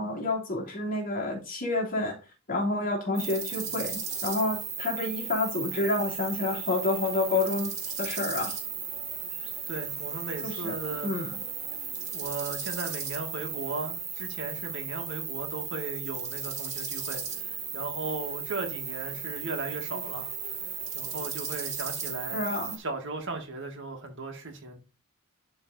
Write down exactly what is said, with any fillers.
要组织那个七月份，然后要同学聚会，然后他这一发组织，让我想起来好多好多高中的事儿啊。对，我们每次，就是、嗯，我现在每年回国，之前是每年回国都会有那个同学聚会，然后这几年是越来越少了，然后就会想起来小时候上学的时候很多事情。